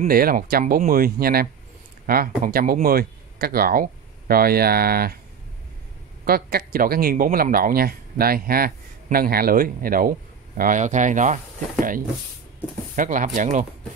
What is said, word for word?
đĩa là một trăm bốn mươi nha anh em. Đó, một trăm bốn mươi cắt gỗ. Rồi à, có cắt chế độ cắt nghiêng bốn mươi lăm độ nha. Đây ha, nâng hạ lưỡi đầy đủ. Rồi ok đó, rất là hấp dẫn luôn.